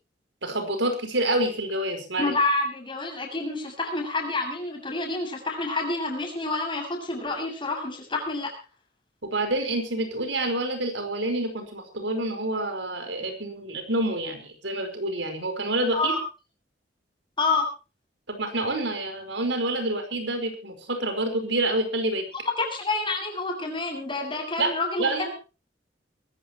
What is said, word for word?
تخبطات كتير قوي في الجواز ما معلش. بعد الجواز اكيد مش هستحمل حد يعاملني بالطريقه دي، مش هستحمل حد يهمشني ولا ما ياخدش برايي، بصراحه مش هستحمل، لا. وبعدين انت بتقولي على الولد الاولاني اللي كنت مخطوبه له ان هو ابن ابن امه، يعني زي ما بتقولي يعني هو كان ولد وحيد. اه. اه. طب ما احنا قلنا يا ما قلنا الولد الوحيد ده بيبقى مخاطره برضو كبيره قوي، خلي بالك. ما كانش باين عليه هو كمان، ده ده كان لا راجل لا لا، بجد.